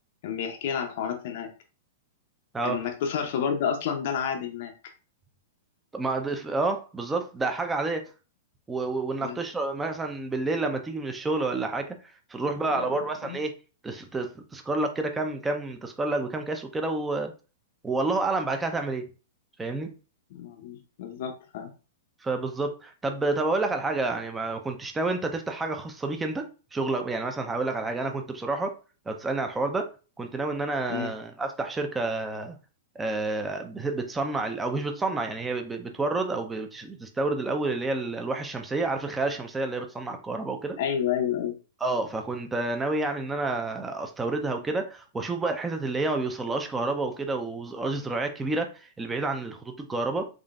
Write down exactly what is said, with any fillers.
كان بيحكي لي عن حوارات هناك. اه. انك تسهر في برد اصلا ده العادي هناك. طب ما ده- اه بالظبط، ده حاجه عاديه. و- و- وانك مم. تشرب مثلا بالليل لما تيجي من الشغل ولا حاجه، تروح بقى على بار مثلا ايه، تس- تس- تسكر لك كده كام كام تسكر لك بكام كاس وكده و- والله اعلم بعد كده هتعمل ايه. فاهمني؟ مم. بالظبط فعلا. فبالظبط. طب طب اقول لك على حاجه، يعني ما كنتش ناوي انت تفتح حاجه خاصه بيك انت شغلك؟ يعني مثلا هقول لك على حاجه، انا كنت بصراحه لو تسالني على الحوار ده كنت ناوي ان مم. انا افتح شركه آه، بت- بتصنع ال- او مش بتصنع، يعني هي ب- بتورد او بت- بتستورد الاول اللي هي الالواح الشمسيه، عارف الخلايا الشمسيه اللي هي بتصنع الكهرباء وكده. ايوه ايوه ايوه. اه، فكنت ناوي يعني ان انا استوردها وكده، واشوف بقى الحتت اللي هي ما بيوصلهاش كهرباء وكده، واراضي زراعيه كبيره اللي بعيده عن خطوط الكهرباء،